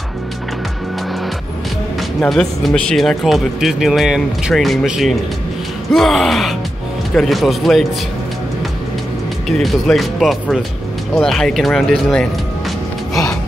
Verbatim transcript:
Now this is the machine I call the Disneyland training machine. Gotta get those legs, gotta get those legs buffed for all that hiking around Disneyland.